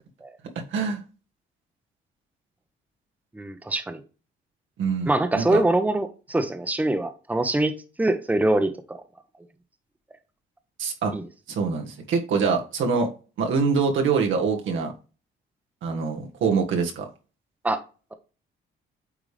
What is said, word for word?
うん、確かに。うん。まあなんかそういうもなんか、ろもろ、そうですよね。趣味は楽しみつつ、そういう料理とかをまあやりつつみたいな。いいあ、ですね。そうなんですね。結構じゃあ、その、まあ、運動と料理が大きな、あの、項目ですか？あ、